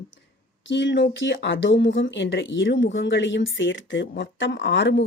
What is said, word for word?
கீழ்நோக்கி அதோமுகம் என்ற இரு முகங்களையும் சேர்த்து மொத்தம் ஆறு முக